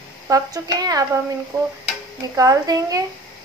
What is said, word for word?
पक चुके हैं। अब हम इनको निकाल देंगे।